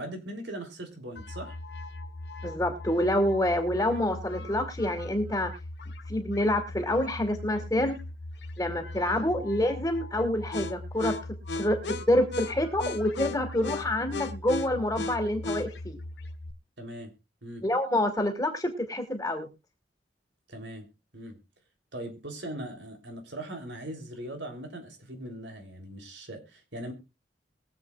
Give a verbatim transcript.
عدت مني كده انا خسرت بوينت صح؟ بالظبط. ولو ولو ما وصلتلكش يعني انت في بنلعب في الاول حاجه اسمها سيرف، لما بتلعبه لازم اول حاجه الكره تتضرب في الحيطه وترجع تروح عندك جوه المربع اللي انت واقف فيه. تمام. مم. لو ما وصلتلكش بتتحسب اوت. تمام. مم. طيب بصي انا انا بصراحه انا عايز رياضه عامه استفيد منها، يعني مش يعني